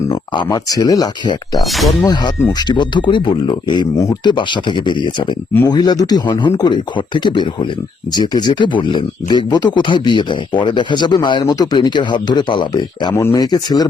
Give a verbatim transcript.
আমার ছেলে লাখে একটা। তন্ময় হাত মুষ্টিবদ্ধ করে বলল, এই মুহূর্তে বাসা থেকে বেরিয়ে যাবেন। মহিলা দুটি হনহন করে ঘর থেকে বের হলেন। যেতে যেতে বললেন, দেখবো তো কোথায় বিয়ে দেয়, পরে দেখা যাবে মায়ের মতো প্রেমিকের হাত ধরে পালাবে। এমন মেয়েকে ছেলের